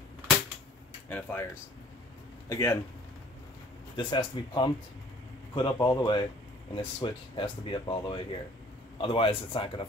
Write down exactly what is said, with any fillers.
and it fires. Again, this has to be pumped, put up all the way, and this switch has to be up all the way here. Otherwise, it's not going to